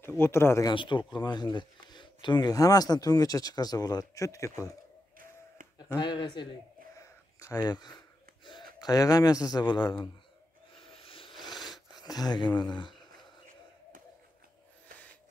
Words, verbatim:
o'tiradigan stol qurmay shunday. Tungi, hammasidan tungacha chiqarsa bo'ladi. Cho'tga qilib. Qayoq yasalang? Qayoq. Qayoq ham yasasa bo'ladi. Tagi mana.